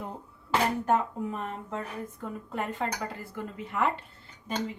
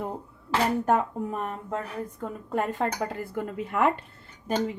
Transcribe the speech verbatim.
So when the um, butter is going to clarified butter is going to be hot, then we